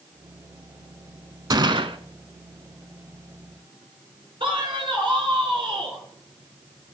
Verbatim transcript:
Fire in the hole!